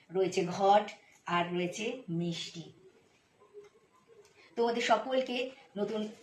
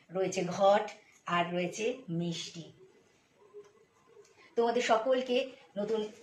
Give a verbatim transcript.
রয়েছে ঘট আর রয়েছে মিষ্টি। তোমাদের সকলকে নতুন